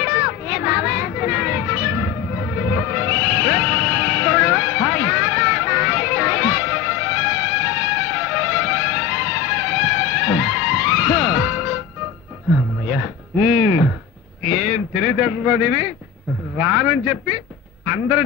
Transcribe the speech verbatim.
ఏం తెలియదు రానని చెప్పి అందరూ